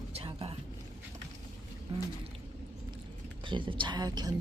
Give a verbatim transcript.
작아. 음. 그래도 잘 견뎌.